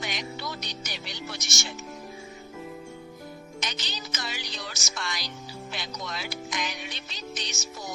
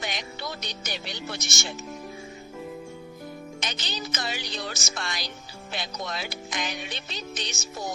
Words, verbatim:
back to the table position. Again curl your spine backward and repeat this pose.